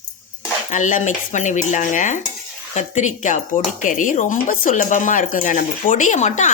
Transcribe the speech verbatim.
நல்லா மிக்ஸ் பண்ணி விடலாங்க. கத்திரிக்காய் பொடிக்கறி ரொம்ப சுலபமாக இருக்குங்க. நம்ம பொடியை மட்டும்